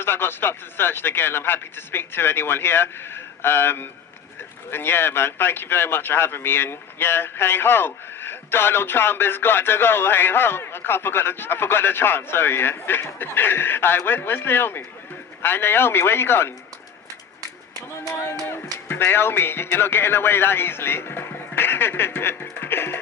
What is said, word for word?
I got stopped and searched again. I'm happy to speak to anyone here. Um, and yeah, man, thank you very much for having me. And yeah, hey ho, Donald Trump has got to go. Hey ho, I can't forget the I forgot the chant. Sorry, yeah. Alright, where, where's Naomi? Hi Naomi, where you gone? Naomi, you're not getting away that easily.